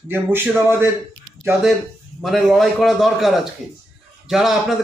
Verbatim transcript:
যে মুর্শিদাবাদের যাদের মানে লড়াই করা দরকার আজকে, যারা আপনাদের